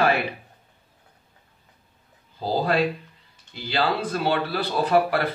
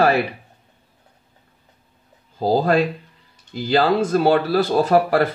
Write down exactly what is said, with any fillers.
hide. Hoheit. Young's modulus of a perfect